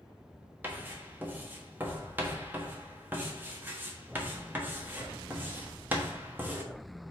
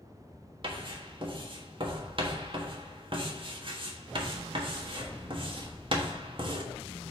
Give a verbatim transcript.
(no speech)